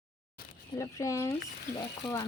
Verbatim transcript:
hello friends, দেখো